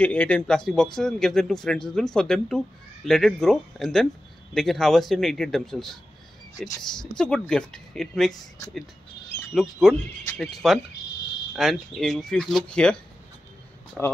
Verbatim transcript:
eight in plastic boxes and give them to friends as well for them to let it grow, and then they can harvest it and eat it themselves. It's it's a good gift. It makes it looks good. It's fun, and if you look here,